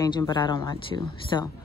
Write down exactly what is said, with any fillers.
changing, but I don't want to. So